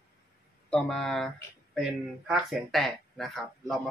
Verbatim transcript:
ต่อมาเป็นพากย์เสียงแตกนะครับเรามา